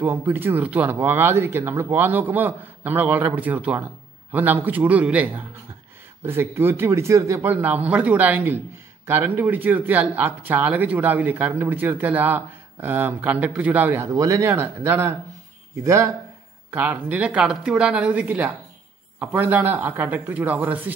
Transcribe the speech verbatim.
പിടിച്ച് നിർത്തുവാണ്, പോകാതിരിക്കാൻ. നമ്മൾ പോകാൻ നോക്കുമ്പോൾ നമ്മളെ വളരെ പിടിച്ച് നിർത്തുവാണ്. അപ്പം നമുക്ക് ചൂട് വരൂലേ? ഒരു സെക്യൂരിറ്റി പിടിച്ച് നിർത്തിയപ്പോൾ നമ്മൾ ചൂടായെങ്കിൽ കറണ്ട് പിടിച്ച് നിർത്തിയാൽ ആ ചാലക ചൂടാവില്ലേ? കറണ്ട് പിടിച്ച് നിർത്തിയാൽ ആ കണ്ടക്ടർ ചൂടാവില്ലേ? അതുപോലെ തന്നെയാണ്. എന്താണ് ഇത്? കറണ്ടിനെ കടത്തിവിടാൻ അനുവദിക്കില്ല. അപ്പോഴെന്താണ്? ആ കണ്ടക്ടർ ചൂടാവും. റെസിസ്റ്റ്